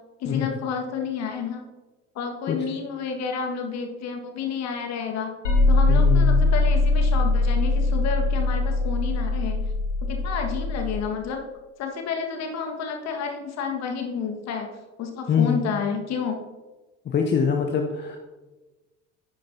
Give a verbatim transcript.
किसी का हुँ। कॉल तो नहीं आएगा और कोई कुछ मीम वगैरह हम लोग देखते हैं, वो भी नहीं आया रहेगा। तो हम लोग तो हुँ। सबसे पहले इसी में शॉक्ड हो जाएँगे कि सुबह उठ के हमारे पास फ़ोन ही ना रहे, तो कितना अजीब लगेगा। मतलब सबसे पहले तो देखो हमको लगता है हर इंसान वही ढूँढता है, उसका फ़ोन हुँ। कहाँ है, क्यों? वही चीज़ है ना मतलब